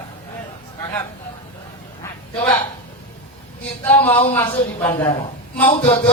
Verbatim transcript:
Coba kita mau masuk di bandara, mau dodol